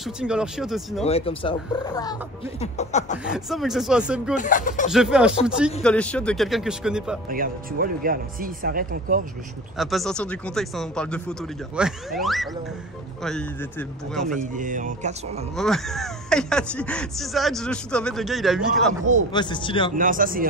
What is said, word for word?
Shooting dans leur chiotte aussi, non? Ouais, comme ça. Ça faut que ce soit un sub goal. Je fais un shooting dans les chiottes de quelqu'un que je connais pas. Regarde, tu vois le gars là, s'il s'arrête encore, je le shoot. À pas sortir du contexte, hein, on parle de photos les gars. Ouais. Alors Alors ouais, il était bourré. Attends, en fait. Mais il est en quatre cents là, non? Ouais, ouais. Il a dit, si ça arrête, je le shoot en fait, le gars il a huit grammes. Gros. Ouais, c'est stylé hein. Non, ça c'est